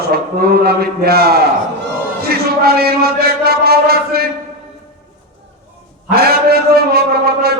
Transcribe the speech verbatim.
সত্য না মিথ্যা? শিশু প্রাণীর মধ্যে একটা পাওয়ার আছে, হায়াতের জন্য